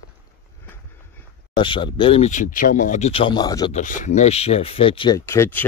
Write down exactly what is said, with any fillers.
Arkadaşlar benim için çam ağacı çam ağacıdır. Neşe, feçe, keçe,